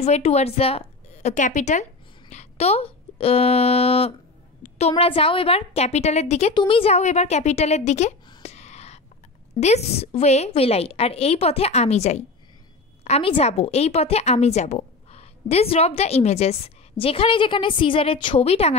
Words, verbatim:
way towards the capital. তো তোমরা যাও এবার ক্যাপিটালের দিকে, তুমি যাও এবার ক্যাপিটালের দিকে। দিস ওয়ে উইল আই, আর এই পথে আমি যাই, আমি যাব, এই পথে আমি যাব। দিস ড্রপ দ্য ইমেজেস, যেখানে যেখানে সিজারের ছবি টাঙানো